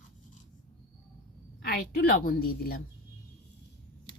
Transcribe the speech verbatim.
আর একটু লবণ দিয়ে দিলাম।